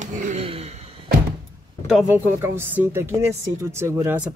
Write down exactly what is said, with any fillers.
Então vamos colocar o cinto aqui, né? Cinto de segurança.